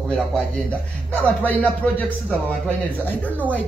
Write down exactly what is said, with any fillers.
okubeera kwa agenda n'abantu balina projects zabo abantu balina I don't know why